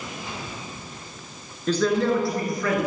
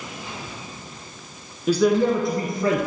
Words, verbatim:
Is there never to be friendly?